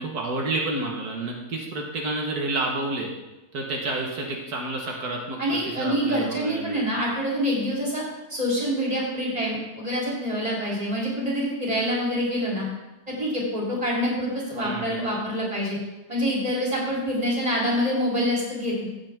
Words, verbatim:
खूप आवडले पण मला. नक्कीच प्रत्येकानं जर हे लाभवले, तर त्याच्या आयुष्यात एक चांगला सकारात्मक आणि प्रतिसाद आणि आपल्याला घरच्यांनी बघायला पण आहे ना, मिळेल. आठवड्यातून एक दिवस असा सोशल मीडिया फ्री टाईम वगैरे असं ठेवायला पाहिजे. म्हणजे कुठेतरी फिरायला वगैरे गेलो ना, तर ठीक आहे फोटो काढण्यापुरतच हं, हं. वापरायला वापरलं पाहिजे. म्हणजे इतर वेळेस आपण फिरण्याच्या नादामध्ये मोबाईल जास्त घेत